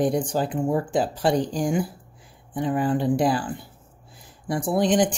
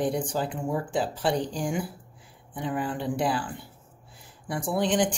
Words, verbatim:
so I can work that putty in and around and down. Now it's only going to